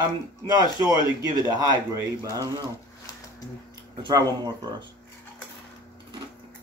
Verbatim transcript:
I'm not sure to give it a high grade, but I don't know. I'll try one more first.